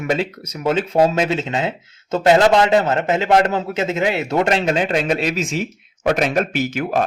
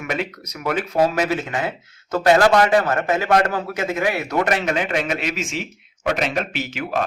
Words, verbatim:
Symbolic symbolic form में भी लिखना है। तो पहला पार्ट है हमारा, पहले पार्ट में हमको क्या दिख रहा है, दो ट्रायंगल है, ट्रायंगल एबीसी और ट्रायंगल पी क्यू आर।